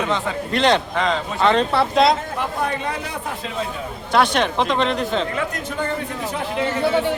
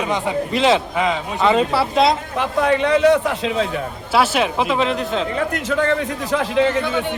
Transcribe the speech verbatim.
বিলের আর ওই পাবদা পাবদা এগুলা হলো চাষের ভাইজান চাষের কত করে দিছেন তিনশো টাকা বেশি দুইশো আশি টাকা কেজি